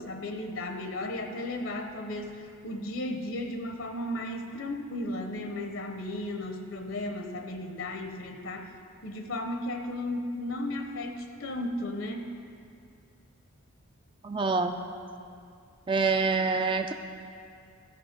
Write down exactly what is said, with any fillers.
saber lidar melhor e até levar talvez o dia a dia de uma forma mais tranquila, né? Mais amena, os problemas, saber lidar, enfrentar, de forma que aquilo não me afete tanto, né? Aham. É,